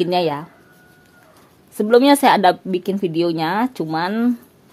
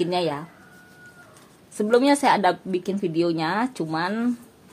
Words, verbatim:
ya. Sebelumnya saya ada bikin videonya, cuman